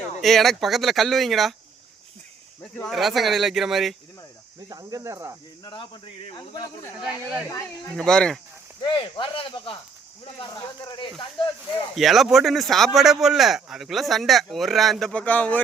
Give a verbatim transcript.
ஏய் எனக்கு பக்கத்துல கல் வைங்கடா ரேஷன் கடையில வைக்கிற மாதிரி என்னடா பண்றீங்க இங்க பாருங்க இலை போட்டுன்னு சாப்பாடே போடல அதுக்குள்ள சண்டை ஒரு அந்த பக்கம்